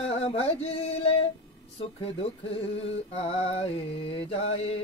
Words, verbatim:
भजले सुख दुख आए जाए।